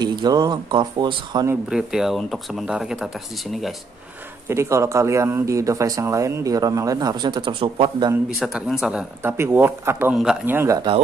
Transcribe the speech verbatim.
Eagle Corvus Honeybreed ya. Untuk sementara kita tes di sini guys. Jadi kalau kalian di device yang lain, di ROM yang lain harusnya tetap support dan bisa terinstall ya. Tapi work atau enggaknya nggak tahu.